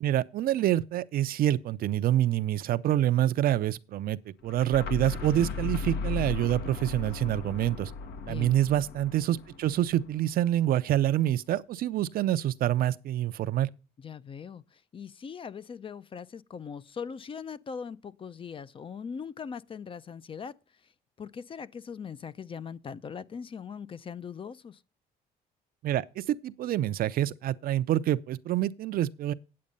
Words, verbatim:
Mira, una alerta es si el contenido minimiza problemas graves, promete curas rápidas o descalifica la ayuda profesional sin argumentos. También es Listo. bastante sospechoso si utilizan lenguaje alarmista o si buscan asustar más que informar. Ya veo. Y sí, a veces veo frases como soluciona todo en pocos días o nunca más tendrás ansiedad. ¿Por qué será que esos mensajes llaman tanto la atención aunque sean dudosos? Mira, este tipo de mensajes atraen porque pues prometen respeto